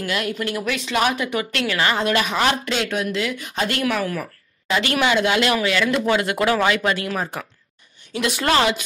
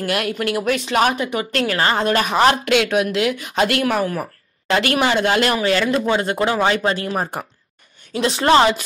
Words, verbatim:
இப்போ நீங்க போய் ஸ்லாத்தை தொட்டிங்கன்னா அதோட ஹார்ட் ரேட் வந்து அதிகமாகுமா. அதிகமாகிறதால அவங்க இறந்து போறது கூட வாய்ப்பு அதிகமா இருக்காம். இந்த ஸ்லாத்